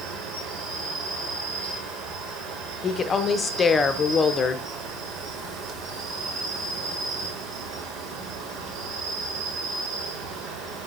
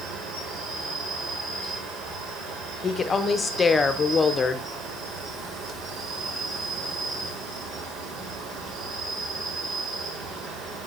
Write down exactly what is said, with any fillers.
He could only stare, bewildered.